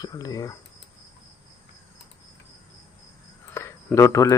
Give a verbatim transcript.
चलिए दो ठो ले